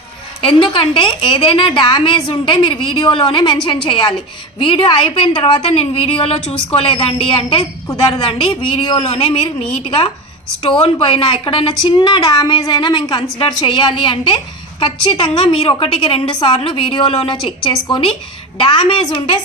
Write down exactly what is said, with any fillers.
ఎందుకంటే ఏదైనా డ్యామేజ్ ఉంటే మీరు వీడియోలోనే మెన్షన్ చేయాలి. వీడియో అయిపోయిన తర్వాత నేను వీడియోలో చూసుకోలేదండి అంటే కుదరదండి. వీడియోలోనే మీరు నీట్గా స్టోన్ పోయినా ఎక్కడైనా చిన్న డ్యామేజ్ అయినా మేము కన్సిడర్ చేయాలి అంటే ఖచ్చితంగా మీరు ఒకటికి రెండు సార్లు వీడియోలోనే చెక్ చేసుకొని డ్యామేజ్ ఉంటే